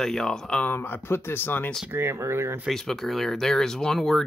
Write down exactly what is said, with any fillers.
Y'all, um, I put this on Instagram earlier and Facebook earlier. There is one word